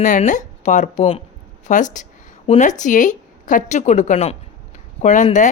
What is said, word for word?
என்னன்னு பார்ப்போம். ஃபர்ஸ்ட், உணர்ச்சியை கற்றுக் கொடுக்கணும். குழந்தை